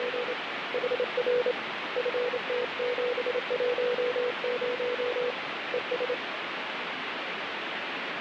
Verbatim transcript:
(no speech)